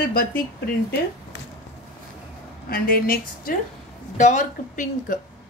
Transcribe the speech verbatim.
batik print and next dark pink